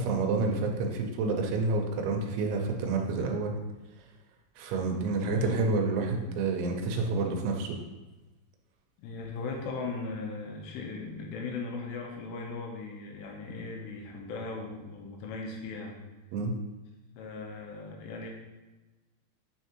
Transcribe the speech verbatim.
في رمضان اللي فات كان في بطولة داخلها واتكرمت فيها، خدت المركز الأول. فدي من الحاجات الحلوة اللي الواحد آه، يعني اكتشفها برضه في نفسه. هي الهوايات طبعا آه، شيء جميل ان الواحد يعرف الهواية اللي هو بي يعني ايه بيحبها ومتميز فيها. مم. آه، يعني